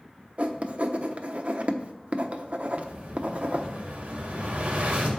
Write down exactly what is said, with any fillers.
(no speech)